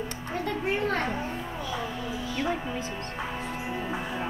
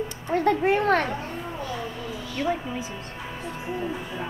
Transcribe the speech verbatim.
Where's the green one? You like noises.